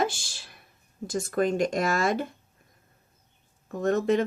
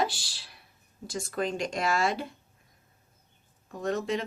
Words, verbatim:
brush. I'm just going to add a little bit of